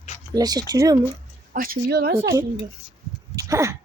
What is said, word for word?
Flash açılıyor mu? Açılıyor lan zaten.